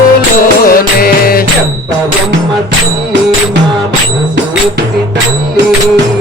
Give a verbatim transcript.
లోనే చెప్పవమ్మ తల్లి మా మనసు తల్లి